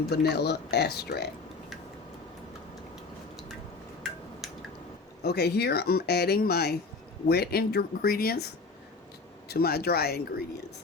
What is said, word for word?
vanilla extract. Okay, here I'm adding my wet ingredients to my dry ingredients.